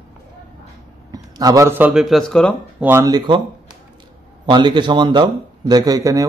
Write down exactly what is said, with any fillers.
আবার সলভে প্রেস করো, ওয়ান লিখো, ওয়ান লিখে সমান দাও। দেখো এখানে